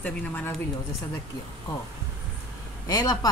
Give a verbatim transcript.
também maravilhosa essa daqui, ó. ó. Ela